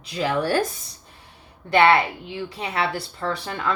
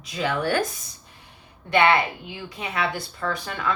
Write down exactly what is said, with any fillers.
jealous that you can't have this person. I'm